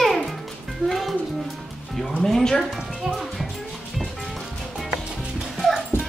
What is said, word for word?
Manger. Your manger? Yeah.